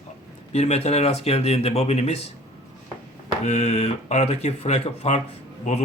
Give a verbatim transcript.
Bir metale rast geldiğinde bobinimiz e, aradaki fark